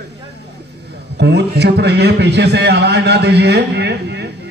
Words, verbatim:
Coach चुप रहिए, पीछे से आवाज ना दीजिए।